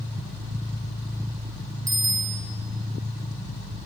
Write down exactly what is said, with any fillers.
(no speech)